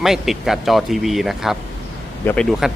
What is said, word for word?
ไม่ติดกับจอทีวีนะครับเดี๋ยวไปดูขั้น